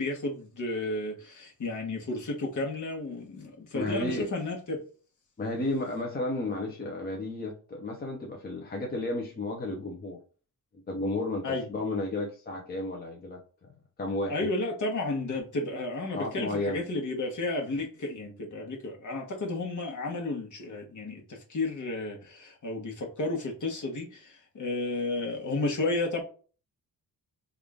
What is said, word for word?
ياخد آه، يعني فرصته كاملة و... ما فدي أنا هي بشوفها إنها بتبقى. ما هي دي م- مثلا معلش، ما هي دي مثلا تبقى في الحاجات اللي هي مش مواجهه للجمهور. انت الجمهور ما انتش أيوه. ضامن هيجي لك الساعه كام، ولا هيجي لك كام واحد. أيوه، لا طبعا ده بتبقى، أنا ساعات بتكلم في معينه. الحاجات اللي بيبقى فيها قبلك، يعني بتبقى قبلك. أنا أعتقد هم عملوا الش- يعني التفكير، آه، أو بيفكروا في القصة دي. آه، هم شوية